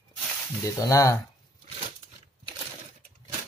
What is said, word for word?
Dito na.